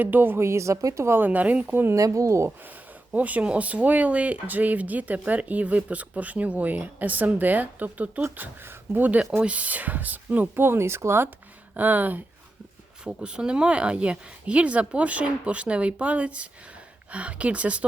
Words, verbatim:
Довго її запитували, на ринку не було. В общем, освоїли джей еф ді тепер і випуск поршньової ес ем ді. Тобто тут буде ось ну, повний склад. Фокусу немає, а є гільза, поршень, поршневий палець, кільця сто.